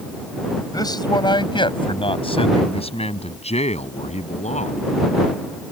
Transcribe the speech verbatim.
This is what I get for not sending this man to jail where he belongs.